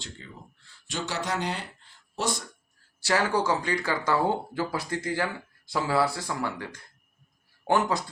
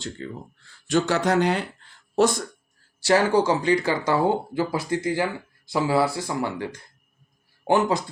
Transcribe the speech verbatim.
चुकी हो। जो कथन है उस चयन को कंप्लीट करता हो जो परिस्थितिजन्य संव्यवहार से संबंधित है। उन